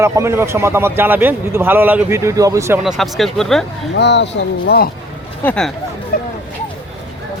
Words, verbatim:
Comment বক্সে মতামত জানাবেন। যদি ভালো লাগে ভিডিওটি অবশ্যই আপনারা সাবস্ক্রাইব করবেন। মাশাআল্লাহ।